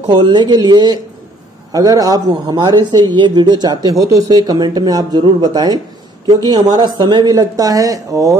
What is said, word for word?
खोलने के लिए अगर आप हमारे से ये वीडियो चाहते हो तो इसे कमेंट में आप जरूर बताएं, क्योंकि हमारा समय भी लगता है और